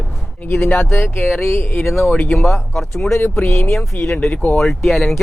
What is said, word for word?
എനിക്ക് ഇതിൻ്റെ അകത്ത് കയറി ഇരുന്ന് ഓടിക്കുമ്പോൾ കുറച്ചും കൂടി ഒരു പ്രീമിയം ഫീൽ ഉണ്ട്, ഒരു ക്വാളിറ്റി ആയാലും എനിക്ക്